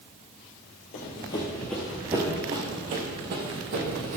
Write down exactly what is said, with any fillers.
(no speech)